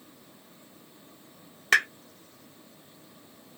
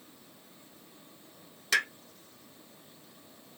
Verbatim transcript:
(no speech)